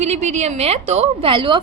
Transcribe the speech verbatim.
Wikipedia में तो value of